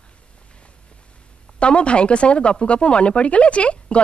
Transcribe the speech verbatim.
तम भाई संगे गपु गपु मन पड़गला जे